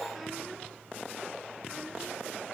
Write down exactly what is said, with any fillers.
(no speech)